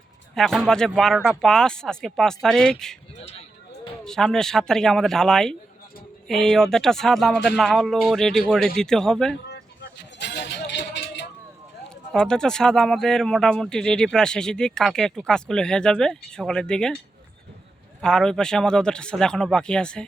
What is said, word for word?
এখন বাজে বারোটা পাঁচ। আজকে পাঁচ তারিখ, সামনে সাত তারিখে আমাদের ঢালাই। এই অর্ধেকটা ছাদ আমাদের না হলেও রেডি করে দিতে হবে। অর্ধেকটা ছাদ আমাদের মোটামুটি রেডি প্রায় শেষের দিক, কালকে একটু কাজ করলে হয়ে যাবে সকালের দিকে। আর ওই পাশে আমাদের অর্ধেকটা ছাদ এখনও বাকি আছে।